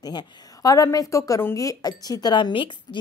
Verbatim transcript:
हैं। और अब मैं इसको करूँगी अच्छी तरह मिक्स।